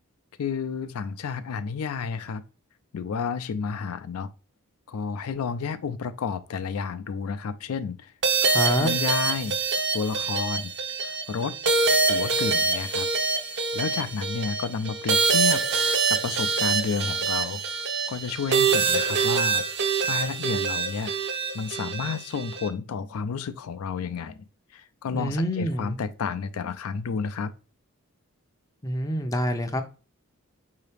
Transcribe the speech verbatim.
คือหลังจากอ่านนิยายอะครับหรือว่าชิมอาหารเนาะก็ให้ลองแยกองค์ประกอบแต่ละอย่างดูนะครับเช่นบรรครับยายตัวละครรสหรือว่ากลิ่นเนี่ยครับแล้วจากนั้นเนี่ยก็นำมาเปรียบเทียบกับประสบการณ์เดิมของเราก็จะช่วยให้เห็นนะครับว่ารายละเอียดเหล่าเนี้ยมันสามารถส่งผลต่อความรู้สึกของเรายังไงก็ลอืองสังเกตความแตมกต่างในแต่ละครั้งดูนะครับ อืมได้เลยครับ